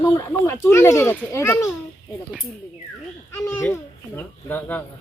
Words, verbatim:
নোংরা নোংরা চুল লেগে গেছে, এই দেখো এই দেখো চুল লেগে গেছে।